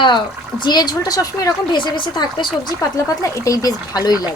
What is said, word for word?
জিরে ঝোলটা সবসময় এরকম ভেসে ভেসে থাকবে, সবজি পাতলা পাতলা, এটাই বেশ ভালোই লাগে।